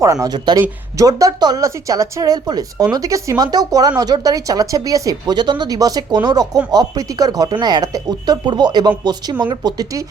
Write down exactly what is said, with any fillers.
কড়া নজরদারি। জোরদার তল্লাশি চালাচ্ছে রেল পুলিশ। অন্যদিকে সীমান্তেও কড়া নজরদারি চালাচ্ছে বিএসএফ। প্রজাতন্ত্র দিবসে কোনো রকম অপ্রীতিকর ঘটনা এড়াতে উত্তর পূর্ব এবং পশ্চিমবঙ্গের প্রতিটি